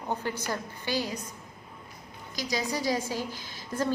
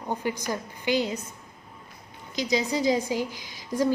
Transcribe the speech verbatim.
of its surface कि जैसे जैसे ज़मीन